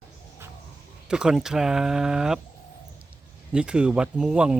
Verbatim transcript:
ทุกคนครับนี่คือวัดม่วง